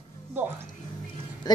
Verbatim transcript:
Bon.